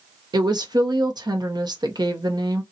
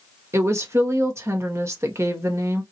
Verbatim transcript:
It was filial tenderness that gave the name